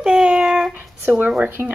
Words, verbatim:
there. So we're working